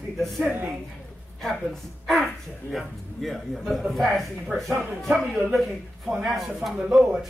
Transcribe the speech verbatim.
The descending happens after yeah. Yeah, yeah, the, yeah, the fasting and prayer. Some, some of you are looking for an answer from the Lord